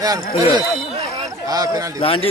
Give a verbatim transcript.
penalti. Ah, penalti.